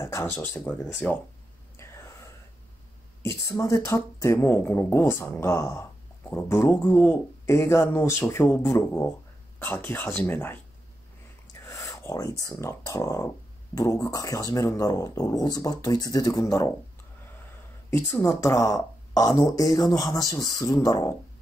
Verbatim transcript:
干渉していくわけですよ。いつまで経ってもこの郷さんがこのブログを、映画の書評ブログを書き始めない。あれ、いつになったらブログ書き始めるんだろう。ローズバッドいつ出てくるんだろう。いつになったらあの映画の話をするんだろ